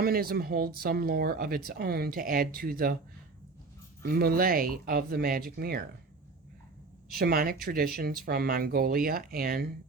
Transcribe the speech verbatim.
Shamanism holds some lore of its own to add to the melee of the magic mirror. Shamanic traditions from Mongolia and